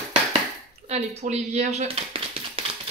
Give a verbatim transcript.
Allez, pour les vierges,